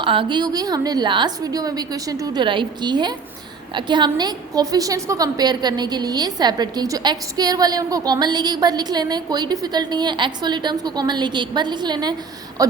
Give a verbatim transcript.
आगे हो गई। हमने लास्ट वीडियो में भी क्वेश्चन टू डिराइव की है कि हमने कोफिशिएंट्स को कंपेयर करने के लिए सेपरेट किए। जो एक्स स्क्वायर वाले उनको कॉमन लेके एक बार लिख लेना है, कोई डिफिकल्ट नहीं है। एक्स वाले टर्म्स को कॉमन लेके एक बार लिख लेना है और